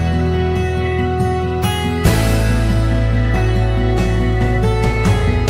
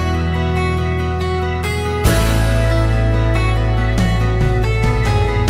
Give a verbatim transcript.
(no speech)